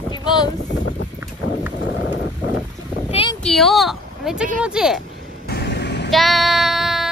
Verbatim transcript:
リバウス。天気よ、めっちゃ気持ちいい。じゃーん。